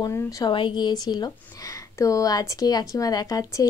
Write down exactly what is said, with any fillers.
বোন সবাই গিয়েছিল। তো আজকে কাকিমা দেখাচ্ছে